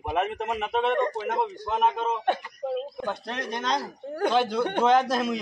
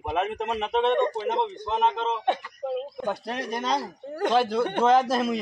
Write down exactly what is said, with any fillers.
ભલાજી તમને નતો ગયો તો કોઈના પર વિશ્વાસ ના કરો. બસ સ્ટેન્ડ જઈને આવ્યો ને તો જોયા જ નહીં.